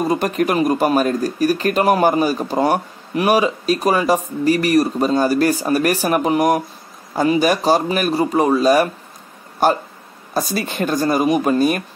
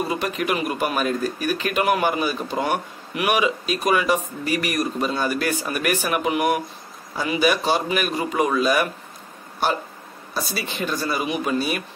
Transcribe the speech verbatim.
குரூப்பை கீட்டோன் குரூப்பாக மாறிடுது. இது கீட்டோனாக மாறினதுக்கப்புறம் இன்னொரு ஈக்குவலண்ட் ஆஃப் டிபியூ இருக்கு பாருங்க, அது பேஸ். அந்த பேஸ் என்ன பண்ணும், அந்த கார்பனைல் குரூப்ல உள்ள அசிடிக் ஹைட்ரஜனை ரிமூவ் பண்ணி